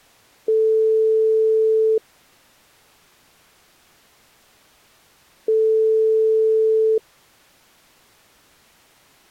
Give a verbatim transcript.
(no speech)